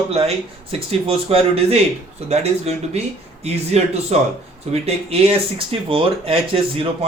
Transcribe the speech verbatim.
Apply sixty-four square root is eight. So that is going to be easier to solve. So we take A as sixty-four, H as zero point